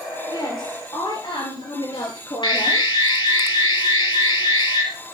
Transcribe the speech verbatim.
Yes, I am coming up, Corey.